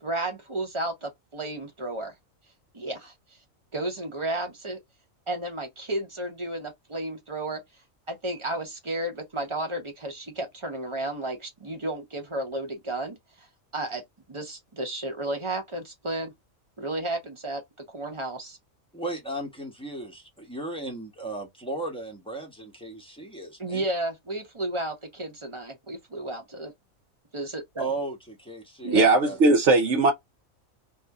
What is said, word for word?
Brad pulls out the flamethrower. Yeah, goes and grabs it. And then my kids are doing the flamethrower. I think I was scared with my daughter because she kept turning around like, you don't give her a loaded gun. I, this this shit really happens, Glenn. Really happens at the Cornhouse. Wait, I'm confused. You're in uh, Florida and Brad's in K C, isn't he? Yeah, we flew out, the kids and I. We flew out to visit them. Oh, to K C. Yeah, I was going to say, you might